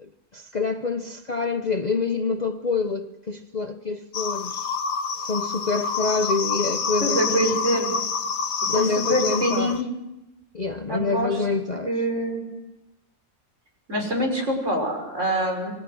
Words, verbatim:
se calhar quando se secarem, por exemplo, eu imagino uma papoila que as, que as flores são super frágeis e aquilo é não deve aguentar. Yeah, não deve aguentar. Mas também, desculpa lá, uh,